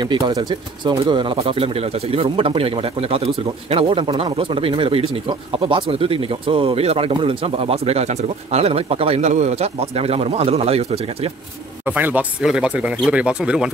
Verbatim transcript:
Empty கால் வச்சாச்சு. So உங்களுக்கு நல்லா பார்க்க ஃபில்லர் மெட்டீரியல் வச்சாச்சு. இதுவே ரொம்ப டம்ப் பண்ணி வைக்க மாட்டேன், கொஞ்சம் காற்று லூஸ் இருக்கும். ஏன்னா ஓவர் டம்ப் பண்ணா நம்ம க்ளோஸ் பண்ணுறப்ப இனிமேல் போய் இடிச்சு நிற்கும். அப்போ பாக்ஸ் கொஞ்சம் தூக்கி நிற்கும். ஸோ வெளியே ப்ராடக்ட் டம்ப் இருந்துச்சுன்னா பாக்ஸ் பிரேக் ஆக சான்ஸ் இருக்கும். அதனால இந்த மாதிரி பக்கவா எந்த அளவு வச்சா பாக்ஸ் டேமேஜ் ஆகாம வருமோ அந்த அளவு நல்லா யூஸ் வச்சிருக்கேன். சரியா, ஃபைனல் பாக்ஸ் எவ்வளோ பெரிய பாக்ஸ் இருக்காங்க. இவ்வளோ பெரிய பாக்ஸும் வெறும்